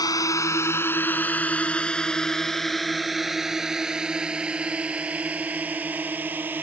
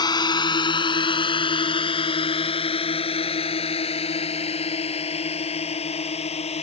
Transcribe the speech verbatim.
(no speech)